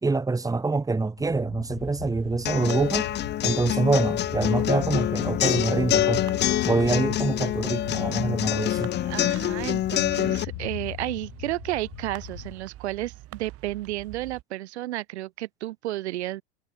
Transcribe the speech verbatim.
y la persona como que no quiere, no se quiere salir de esa burbuja. Entonces, bueno, ya no queda como que, ok, me rindo, pues voy a ir como que a tu ritmo, vamos a llamarlo así. Ajá, entonces eh, ahí creo que hay casos en los cuales, dependiendo de la persona, creo que tú podrías